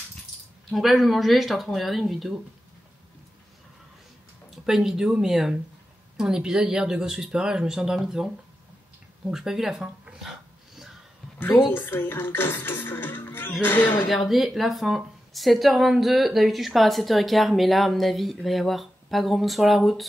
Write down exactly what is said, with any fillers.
Donc là je mangeais, j'étais en train de regarder une vidéo. Pas une vidéo mais euh, un épisode hier de Ghost Whisperer et je me suis endormie devant. Donc j'ai pas vu la fin. Donc je vais regarder la fin. sept heures vingt-deux, d'habitude je pars à sept heures quinze mais là à mon avis il va y avoir pas grand monde sur la route.